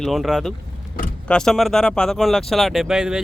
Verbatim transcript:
Loan రాదు. Customer ధర పదకొండు లక్షల డెబ్బై ఐదు వేలు